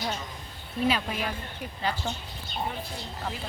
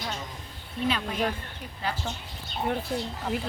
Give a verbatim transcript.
વિના ભાઈ રાખતો